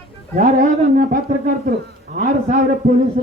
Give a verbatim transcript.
ಯಾರು ಹೇಳ್ದ ಪತ್ರಕರ್ತರು ಆರು ಸಾವಿರ ಪೊಲೀಸರು